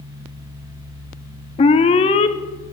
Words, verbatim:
(no speech)